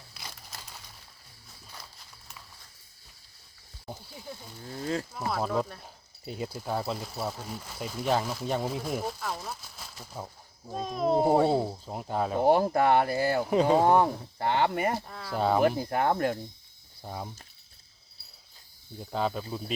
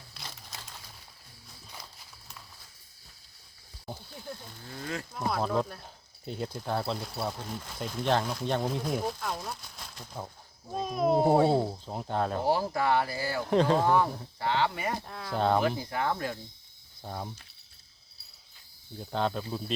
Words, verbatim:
มาหอดรถที่เฮ็ดใส่ตาก่อนดีกว่าเพิ่นใส่ถุงยางเนาะถุงยางว่ามีหูปุ๊บเอาเนาะปุ๊บเอาโอ้โหสองตาแล้วสองตาแล้วน้องสามแม่สามเบิดนี่สามแล้วนี่สามมีตาแบบรุ่น